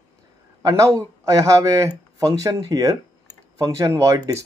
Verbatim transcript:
And now I have a function here, function void display.